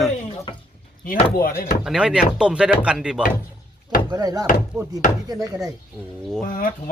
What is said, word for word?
มีข้าวบัวด้วยนะอันนี้ไม่ยังต้มใส่ด้วยกันดีบ่ต้มก็ได้ลาบโปรตีนที่จะได้ก็ได้โอ้